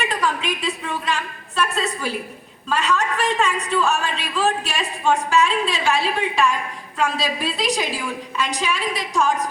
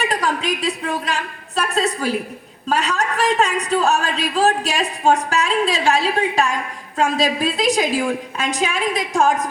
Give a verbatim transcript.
to complete this program successfully. My heartfelt thanks to our revered guests for sparing their valuable time from their busy schedule and sharing their thoughts